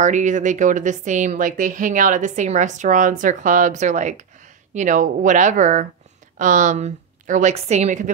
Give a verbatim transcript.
parties, or they go to the same, like they hang out at the same restaurants or clubs or like, you know, whatever. Um, or like same, it could be